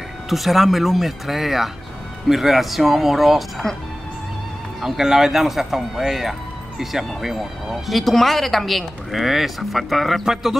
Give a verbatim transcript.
Tú serás mi luz, mi estrella, mi relación amorosa. Aunque en la verdad no seas tan bella y seas más bien horrorosa. Y tu madre también. Pues esa falta de respeto tú.